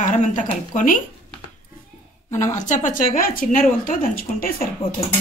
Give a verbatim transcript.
కారం అంతా కలుపుకొని మనం అచ్చపచ్చగా చిన్న రోలుతో దంచుకుంటే సరిపోతుంది.